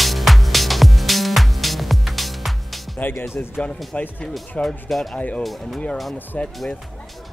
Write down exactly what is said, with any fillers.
Hi guys, this is Jonathan Feist here with Charge dot i o, and we are on the set with